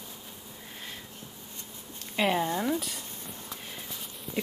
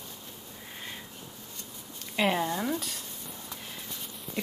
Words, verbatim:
And